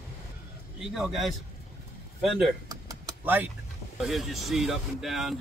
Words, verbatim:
Here you go, guys. Fender, light. So here's your seat up and down.